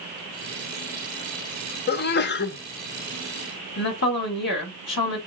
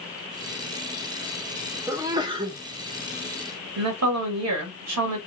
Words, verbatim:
In the following year, Shalmaneser